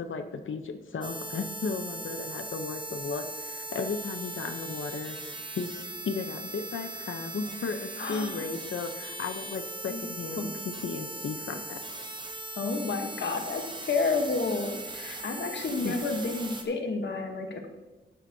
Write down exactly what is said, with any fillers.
like the beach itself. I know my brother had the worst of luck. Every time he got in the water, he either got bit by a crab or a stingray. So I got like secondhand P T S D from that. Oh my god, that's terrible. I've actually never been bitten by like a